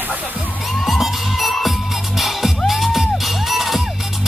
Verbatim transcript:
(no speech)